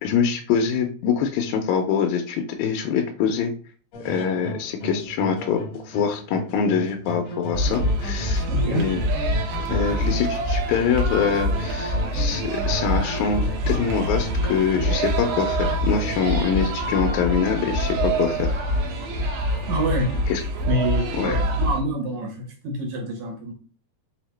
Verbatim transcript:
Je me suis posé beaucoup de questions par rapport aux études et je voulais te poser euh, ces questions à toi pour voir ton point de vue par rapport à ça. Et, euh, les études supérieures, euh, c'est c'est un champ tellement vaste que je sais pas quoi faire. Moi, je suis un, un étudiant en terminale et je sais pas quoi faire. Ah ouais, Qu'est-ce que... mais Ouais. moi, moi, bon, je, je peux te dire déjà un peu.